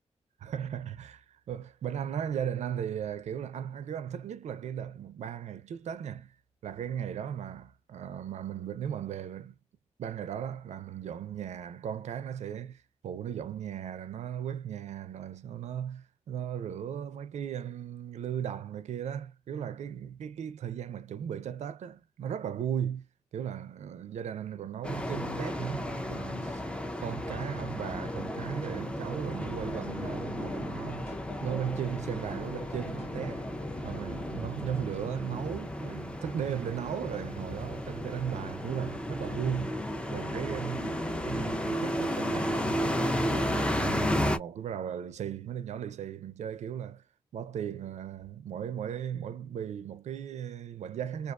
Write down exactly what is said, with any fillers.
Ừ, bên anh á, gia đình anh thì ờ, kiểu là anh kiểu anh thích nhất là cái đợt ba ngày trước Tết nha, là cái ngày đó mà ờ, mà mình nếu mà mình về ba ngày đó, đó là mình dọn nhà, con cái nó sẽ phụ nó dọn nhà, rồi nó quét nhà, rồi sau nó nó rửa mấy cái um, lư đồng này kia đó, kiểu là cái cái cái thời gian mà chuẩn bị cho Tết á nó rất là vui. Kiểu là ờ, gia đình anh còn nấu cái bánh tét nữa, con cá con bà con cái rồi cháu rồi vợ vợ nấu bánh chưng xem bàn nấu chưng bánh tét, rồi nhóm lửa nấu thức đêm để nấu, rồi ngồi đó để đánh bài, kiểu là rất là vui. Một cái một cái bắt đầu là lì xì, mấy đứa nhỏ lì xì mình chơi kiểu là bỏ tiền, à, mỗi mỗi mỗi bì một cái mệnh giá khác nhau.